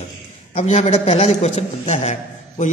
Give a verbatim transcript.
अब यहाँ बेटा पहला जो क्वेश्चन बनता है वो